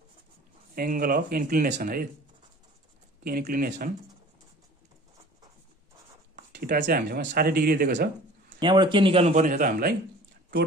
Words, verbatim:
Angle of inclination है inclination theta चाहिँ हामीसँग साठी डिग्री दिएको छ। यहाँबाट के निकाल्नु पर्ने छ त हामीलाई